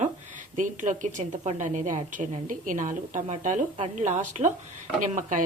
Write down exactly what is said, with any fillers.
దీంట్లోకి చింతపండు అనేది యాడ్ చేయండి. ఈ నాలుగు టమాటాలు అండ్ లాస్ట్లో నిమ్మకాయ